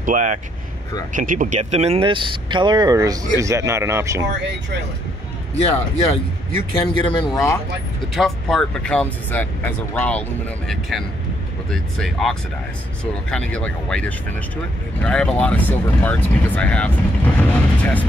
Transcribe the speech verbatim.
black. Correct. Can people get them in this color, or is, is that not an option? R A trailer. Yeah, yeah, you can get them in raw. The tough part becomes is that as a raw aluminum, it can, what they'd say, oxidize. So it'll kind of get like a whitish finish to it. I have a lot of silver parts because I have a lot of test